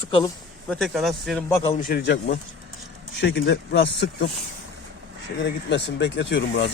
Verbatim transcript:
Sıkalım ve tekrar silelim. Bakalım işe yarayacak mı? Şu şekilde biraz sıktım. Şeylere gitmesin. Bekletiyorum biraz.